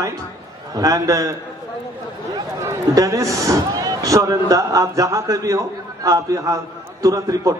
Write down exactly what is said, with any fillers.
and Dennis शोरेंदा, आप जहां कभी हो आप यहाँ तुरंत रिपोर्ट